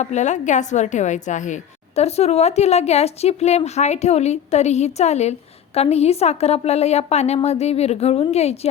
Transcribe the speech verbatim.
आपल्याला गॅसवर ठेवायचं आहे। तर सुरुवातीला गॅसची फ्लेम हाय ठेवली तरीही चालेल, कारण ही साखर आपल्याला या पाण्यामध्ये विरघळून घ्यायची